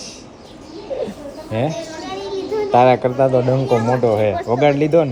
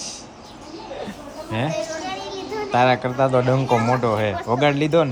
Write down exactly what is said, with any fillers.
હે તારા કરતા તો ડંકો મોટો હે વગાડ લીધો ને